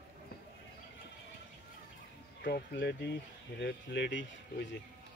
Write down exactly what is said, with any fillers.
top lady, red lady, ওই যে